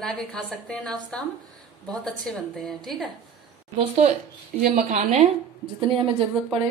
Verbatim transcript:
बना के खा सकते हैं नाश्ता में, बहुत अच्छे बनते हैं। ठीक है दोस्तों, ये मखाने जितनी हमें जरूरत पड़े